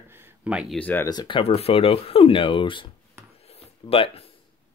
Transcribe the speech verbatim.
Might use that as a cover photo. Who knows? But